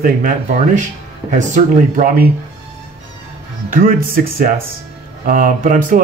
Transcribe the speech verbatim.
thing, matte varnish has certainly brought me good success, uh, but I'm still